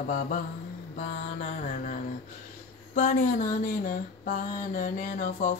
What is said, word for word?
ba ba ba na na na na banana banana banana for